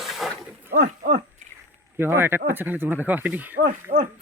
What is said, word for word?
কিভাবে অ্যাটাক করছে খালি তোমরা দেখো হাতিটি।